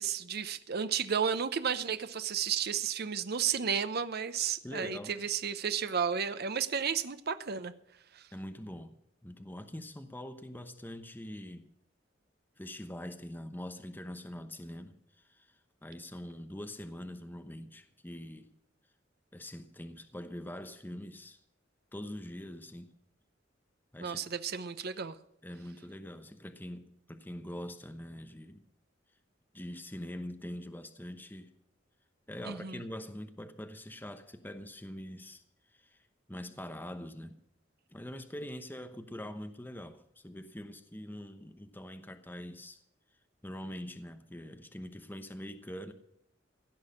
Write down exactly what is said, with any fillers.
de antigão, eu nunca imaginei que eu fosse assistir esses filmes no cinema, mas aí teve esse festival. É, é uma experiência muito bacana. É muito bom, muito bom. Aqui em São Paulo tem bastante festivais, tem a Mostra Internacional de Cinema. Aí são duas semanas normalmente, que assim, tem, você pode ver vários filmes todos os dias, assim. Aí Nossa, você, deve ser muito legal. É muito legal, assim, para quem, para quem gosta, né, de, de cinema, entende bastante. É legal, uhum. Para quem não gosta muito pode parecer chato, que você pega uns filmes mais parados, né? Mas é uma experiência cultural muito legal. Você vê filmes que não estão em cartaz normalmente, né? Porque a gente tem muita influência americana.